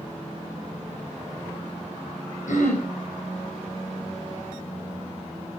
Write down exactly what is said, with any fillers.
(no speech)